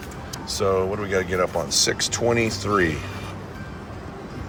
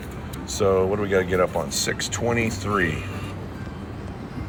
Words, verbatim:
So what do we got to get up on? six twenty-three.